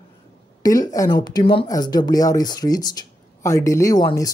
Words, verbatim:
Till an optimum S W R is reached, ideally one is